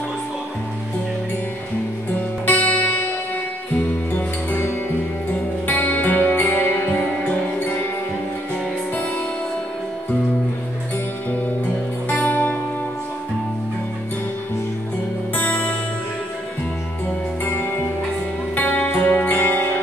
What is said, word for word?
(no speech)